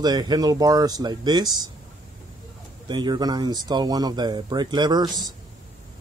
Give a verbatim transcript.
the handlebars like this. Then you're gonna install one of the brake levers